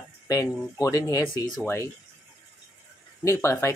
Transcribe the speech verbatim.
เป็นโกลเด้นเฮดสีสวยนี่เปิดไฟ